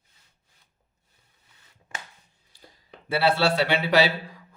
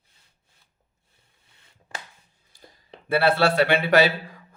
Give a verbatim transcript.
Then asla seventy-five,